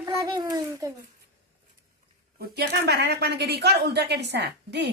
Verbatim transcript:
Utya kan barang anak mana ke dikor udah ke disa di